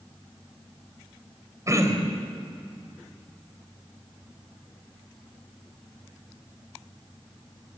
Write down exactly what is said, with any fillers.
(no speech)